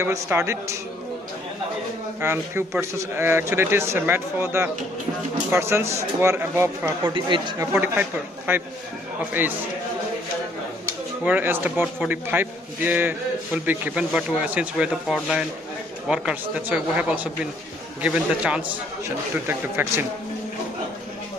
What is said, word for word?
I will start it, and few persons, uh, actually it is made for the persons who are above uh, forty-eight, uh, forty-five five of age, whereas about forty-five they will be given, but uh, since we are the frontline workers, that's why we have also been given the chance to take the vaccine.